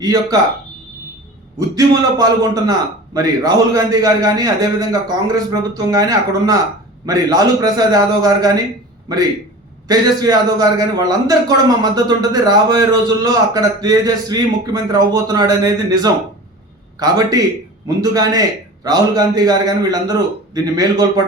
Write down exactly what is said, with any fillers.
ఈ యొక్క ఉద్యమంలో పాల్గొంటున్న మరి రాహుల్ గాంధీ గారు కానీ, అదేవిధంగా కాంగ్రెస్ ప్రభుత్వం కానీ, అక్కడున్న మరి లాలూ ప్రసాద్ యాదవ్ గారు కానీ, మరి తేజస్వి యాదవ్ గారు కానీ, వాళ్ళందరికీ కూడా మా మద్దతు ఉంటుంది. రాబోయే రోజుల్లో అక్కడ తేజస్వి ముఖ్యమంత్రి అవబోతున్నాడు అనేది నిజం. కాబట్టి ముందుగానే రాహుల్ గాంధీ గారు కానీ వీళ్ళందరూ దీన్ని మేలుకొల్ప